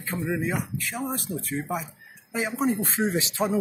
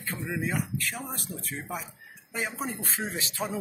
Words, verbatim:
Coming in here, show us not too bad. Hey, I'm going to go through this tunnel.